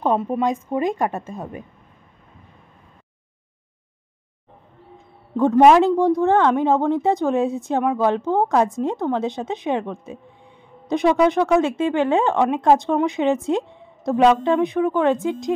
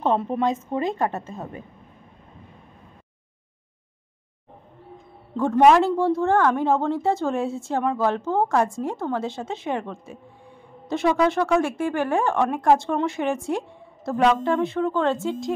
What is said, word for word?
Compromise করেই কাটাতে হবে। গুড মর্নিং বন্ধুরা, আমি নবনীতা চলে এসেছি আমার গল্প ও কাজ নিয়ে তোমাদের সাথে শেয়ার করতে। তো সকাল সকাল দেখতেই পেলে অনেক কাজকর্ম সেরেছি। তো ব্লগটা আমি শুরু করেছি ঠিক